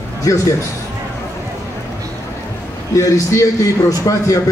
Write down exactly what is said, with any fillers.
Δύο σκέψεις. Η αριστεία και η προσπάθεια